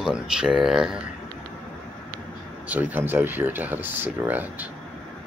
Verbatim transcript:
on a chair. So he comes out here to have a cigarette.